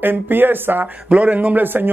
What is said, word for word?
empieza, gloria al nombre del Señor,